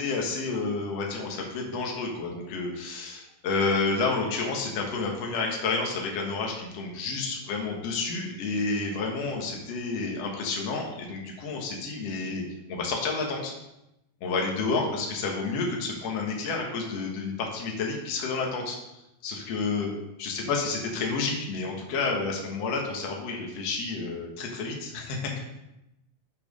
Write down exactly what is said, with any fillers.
assez, heu, on va dire, ça peut être dangereux, quoi. Donc heu heu, là, en l'occurrence, c'était un peu ma première expérience avec un orage qui me tombe juste vraiment dessus et vraiment, c'était impressionnant et donc du coup, on s'est dit: «Mais on va sortir de la tente. On va aller dehors parce que ça vaut mieux que de se prendre un éclair à cause de d'une partie métallique qui serait dans la tente». Sauf que je sais pas si c'était très logique, mais en tout cas, heu, à ce moment-là, ton cerveau, il réfléchit, heu, très, très vite.